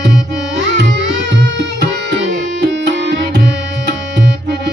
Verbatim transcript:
(no speech)